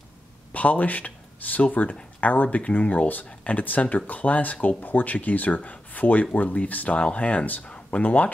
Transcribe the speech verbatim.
Polished, silvered Arabic numerals, and its center classical Portuguese or foy or leaf style hands. When the watch